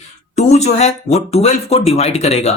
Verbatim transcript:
to जो है वो ट्वेल्व को डिवाइड करेगा,